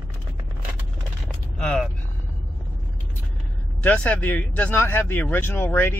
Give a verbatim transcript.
Um, does have the does not have the original radio.